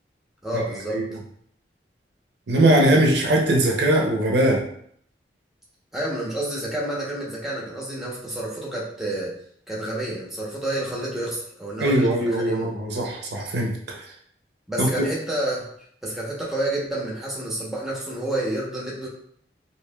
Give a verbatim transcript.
اه بالظبط. رهيب. انما يعني هي مش حته ذكاء وغباء. ايوه، ما انا مش قصدي ذكاء بمعنى كلمه ذكاء، انا كان قصدي ان هو في تصرفاته كانت كانت غبيه، تصرفاته هي اللي خلته يخسر، او ان هو خلته ايوه في ايوه الاخر يموت. ايوه صح صح فهمتك. بس طب كان حته بس كانت حته قويه جدا من حسن الصباح نفسه ان هو يرضى ان ابنه